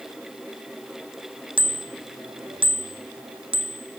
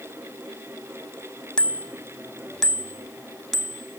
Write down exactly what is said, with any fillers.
(no speech)